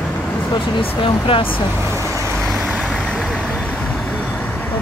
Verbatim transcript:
Wyskoczyli swoją prasę.